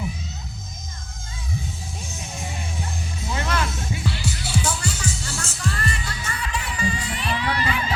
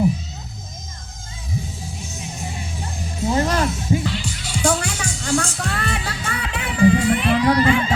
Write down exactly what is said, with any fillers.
สวยมากตรงไหนบ้างมังกรมังกรได้ไหม